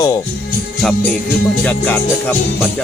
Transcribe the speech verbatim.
ครับนี่คือบรรยากาศนะครับบรรยากาศ